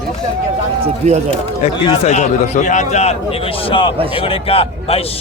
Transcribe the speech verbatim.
দুই হাজার এক কেজি সাইজ হবে দর্শক।